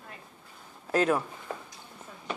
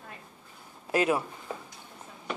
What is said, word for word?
Hi. How you doing?